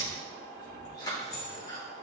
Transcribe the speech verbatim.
(no speech)